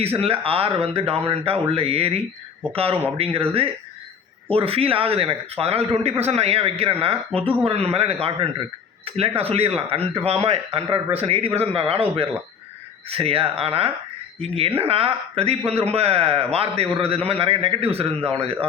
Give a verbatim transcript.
சீசனில் ஆர் வந்து டாமினண்ட்டாக உள்ள ஏறி உட்காரும் அப்படிங்கிறது ஒரு ஃபீல் ஆகுது எனக்கு. ஸோ அதனால் டுவெண்ட்டி பர்சன்ட் நான் ஏன் வைக்கிறேன்னா முத்துக்குமரன் மேலே எனக்கு கான்ஃபிடென்ட் இருக்குது. இல்லாட்டி நான் சொல்லிடலாம் கன்ஃபார்மாக ஹண்ட்ரட் பர்சன்ட் எயிட்டி பர்சன்ட் நான் ராணுவ போயிடலாம், சரியா? ஆனால் இங்கே என்னன்னா பிரதீப் வந்து ரொம்ப வார்த்தை விடுறது, இந்த மாதிரி நிறைய நெகட்டிவ்ஸ் இருந்தது அவனுக்கு.